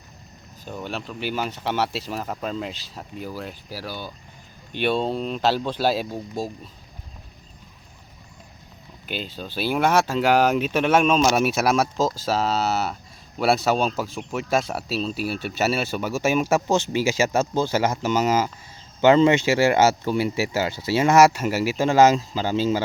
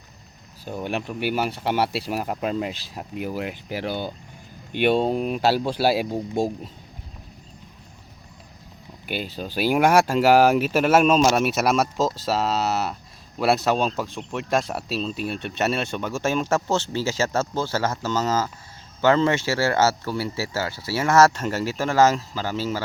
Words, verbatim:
So walang problema sa kamatis mga ka-farmers at viewers, pero yung talbos lang ay bugbog. Okay, so sa inyong lahat hanggang dito na lang, no. Maraming salamat po sa walang sawang pagsuporta sa ating munting YouTube channel. So bago tayo magtapos, biga shoutout po sa lahat ng mga farmers, sharer at commentator. So sa inyong lahat hanggang dito na lang. Maraming maraming